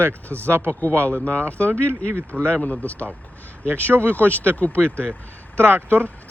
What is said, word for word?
Комплект запакували на автомобіль і відправляємо на доставку. Якщо ви хочете купити трактор,